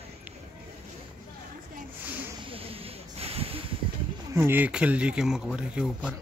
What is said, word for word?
ये खिलजी के मकबरे के ऊपर